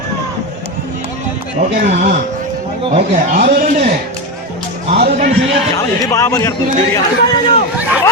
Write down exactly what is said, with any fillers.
ఓకేనా? ఓకే ఆరు రండి ఆరు రండి ఇది బాగా